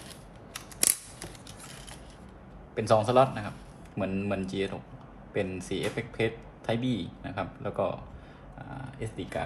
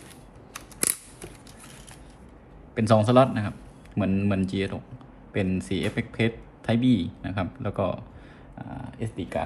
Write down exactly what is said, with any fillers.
เป็นสองสล็อตนะครับเหมือนเหมือน จี เอส หก เป็น ซี เอฟ เอ็กซ์ Type B นะครับแล้วก็ เอส ดี การ์